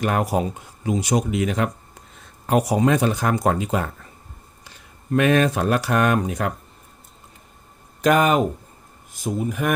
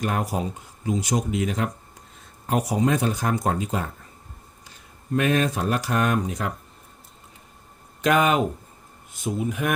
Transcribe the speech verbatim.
ราวของลุงโชคดีนะครับเอาของแม่สารคามก่อนดีกว่าแม่สารคามนี่ครับเก้าศูนย์ห้า